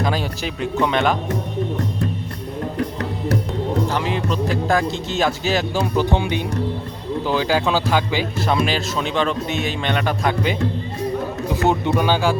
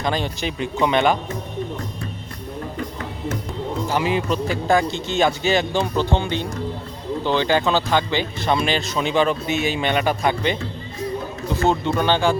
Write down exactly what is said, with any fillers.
এখানেই হচ্ছে এই বৃক্ষ মেলা। আমি প্রত্যেকটা কি কি আজকে একদম প্রথম দিন, তো এটা এখনও থাকবে, সামনের শনিবার অবধি এই মেলাটা থাকবে। দুপুর দুটো নাগাদ